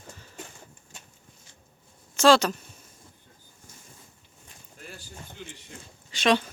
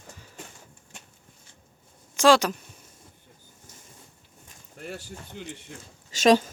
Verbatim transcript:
Що там? Та я ще цю рішив. Що?